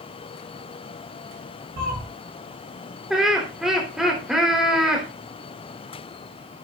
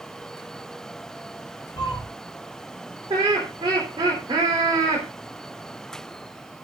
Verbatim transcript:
(no speech)